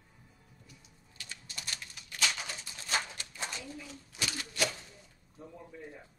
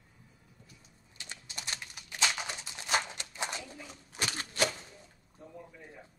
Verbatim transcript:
No more bed.